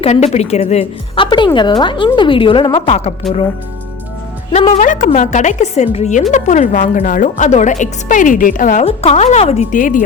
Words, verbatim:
கண்டுபிடிக்கிறது அப்படிங்கறத தான் இந்த வீடியோல நம்ம பார்க்க போறோம். நம்ம வழக்கமா கடைக்கு சென்று எந்த பொருள் வாங்கினாலும் அதோட எக்ஸ்பைரி டேட், அதாவது காலாவதி தேதி